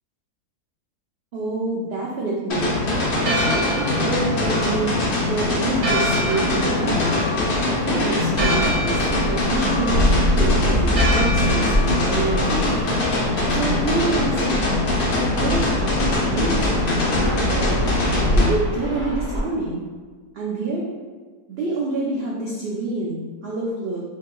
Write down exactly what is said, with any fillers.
Oh, definitely. Technology has made things more inclusive and better. Public spaces are designed to encourage voices of everyone. So many concepts are built around art to be clearly disarming. And there, they already have this serene, aloof look